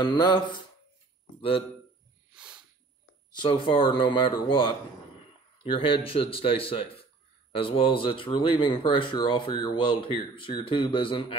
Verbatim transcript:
enough that so far, no matter what, your head should stay safe, as well as it's relieving pressure off of your weld here, so your tube isn't